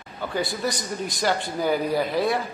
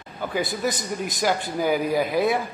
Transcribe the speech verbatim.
Okay, so this is the deception area here.